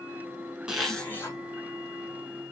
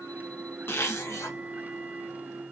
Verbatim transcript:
(no speech)